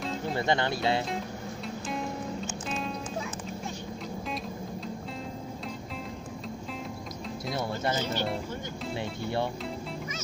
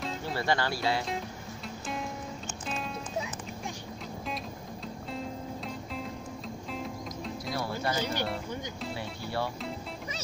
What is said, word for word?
你们在哪里嘞？今天我们在那个美堤哦。